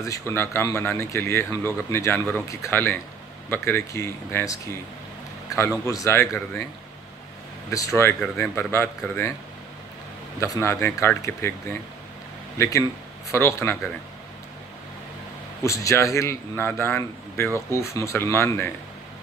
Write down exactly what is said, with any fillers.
साजिश को नाकाम बनाने के लिए हम लोग अपने जानवरों की खालें, बकरे की, भैंस की खालों को ज़ाय कर दें, डिस्ट्रॉय कर दें, बर्बाद कर दें, दफना दें, काट के फेंक दें, लेकिन फ़रोख्त ना करें। उस जाहिल, नादान, बेवकूफ़ मुसलमान ने